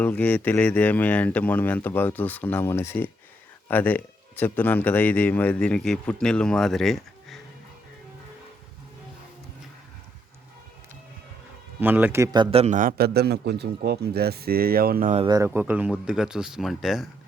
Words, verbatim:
వాళ్ళకి తెలియదు ఏమి అంటే మనం ఎంత బాగా చూసుకున్నాము అనేసి. అదే చెప్తున్నాను కదా, ఇది దీనికి పుట్టినిల్లు మాదిరి. మనలకి పెద్దన్న పెద్దన్న కొంచెం కోపం జాస్తి, ఏమన్నా వేరే కుక్కల్ని ముద్దుగా చూస్తామంటే